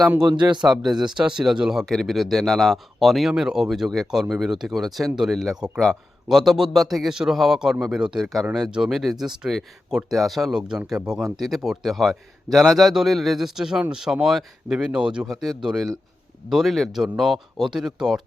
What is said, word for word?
সুনামগঞ্জের sub registrar Sirajul হকের বিরুদ্ধে নানা অনিয়মের অভিযোগে কর্মবিরতি করেছেন দলিল লেখকরা। গত বুধবার থেকে শুরু হওয়া কর্মবিরতির কারণে জমি রেজিস্ট্রি করতে আসা লোকজনকে ভোগান্তিতে পড়তে হয়। জানা যায়, দলিল রেজিস্ট্রেশন সময় বিভিন্ন অজুহাতে দলিল দলিলের জন্য অতিরিক্ত অর্থ